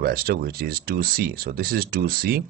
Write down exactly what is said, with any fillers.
request, which is two C. So this is two C.